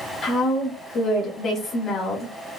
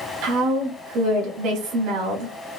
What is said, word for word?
How good they smelled.